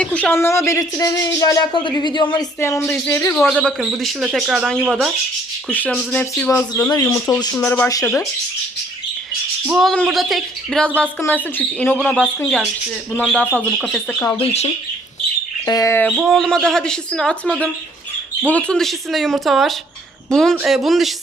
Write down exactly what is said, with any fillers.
Kuş anlama belirtileriyle alakalı da bir videom var. İsteyen onu da izleyebilir. Bu arada bakın bu dişi de tekrardan yuvada. Kuşlarımızın hepsi yuva hazırlanır. Yumurta oluşumları başladı. Bu oğlum burada tek. Biraz baskınlaşsın çünkü İno buna baskın gelmişti. Bundan daha fazla bu kafeste kaldığı için. Ee, bu oğluma daha dişisini atmadım. Bulut'un dişisinde yumurta var. Bunun, e, bunun dişisi